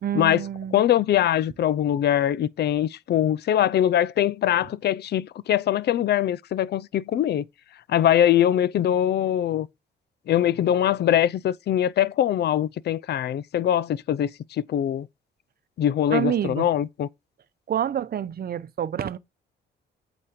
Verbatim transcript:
Mas Hum. quando eu viajo pra algum lugar e tem, tipo, sei lá, tem lugar que tem prato que é típico, que é só naquele lugar mesmo que você vai conseguir comer. Aí vai aí eu meio que dou, eu meio que dou umas brechas assim e até como algo que tem carne. Você gosta de fazer esse tipo de rolê Amigo, gastronômico? quando eu tenho dinheiro sobrando,